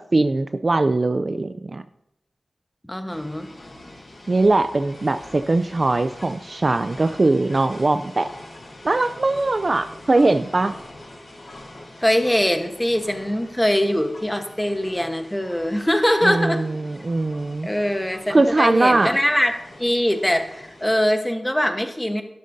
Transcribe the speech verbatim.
ฟินทุกวันเลยอะไรเงี้ยอ่าฮะนี่แหละเป็นแบบ second choice ของฉันก็คือน้องวอมแบทน่ารักมากอ่ะเคยเห็นปะเคยเห็นสิฉันเคยอยู่ที่ออสเตรเลียนะเธอเออฉันเคยเห็นก็น่ารักดีแต่เออฉันก็แบบไม่คิด